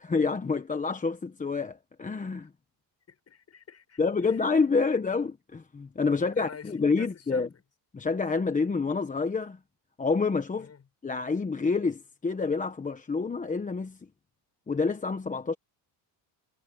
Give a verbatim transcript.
يعني ما يطلعش رخصة سواقة. ده بجد عيل بارد قوي. انا بشجع ريال عايشين كاس مدريد. الشامبيونز. بشجع ريال مدريد من وانا صغير. عمري ما شفت مم. لعيب غلس كده بيلعب في برشلونة الا ميسي، وده لسه عنده سبعتاشر.